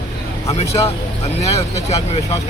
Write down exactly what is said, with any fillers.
हमेशा अन्याय अत्याचार में विश्वास